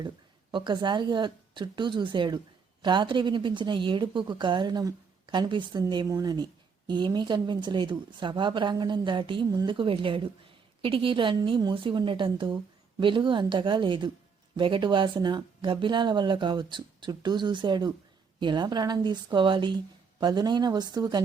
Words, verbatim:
ఒక్కసారిగా చుట్టూ చూశాడు. రాత్రి వినిపించిన ఏడుపుకు కారణం కనిపిస్తుందేమోనని. ఏమీ కనిపించలేదు. సభా ప్రాంగణం దాటి ముందుకు వెళ్ళాడు. కిటికీలు అన్నీ మూసి ఉండటంతో వెలుగు అంతగా లేదు. వెగటు వాసన గబ్బిలాల వల్ల కావచ్చు. చుట్టూ చూశాడు. ఎలా ప్రాణం తీసుకోవాలి? పదునైన వస్తువు కని